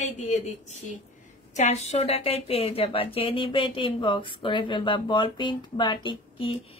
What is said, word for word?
দিয়ে দিচ্ছি চারশো টাকায় পেয়ে যাবা। যে নিবে ইনবক্স করে ফেলবা। বল প্রিন্ট বাটিক কি